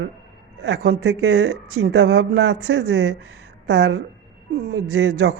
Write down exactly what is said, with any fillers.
এখন থেকে চিন্তা ভাবনা আছে যে তার যে যখন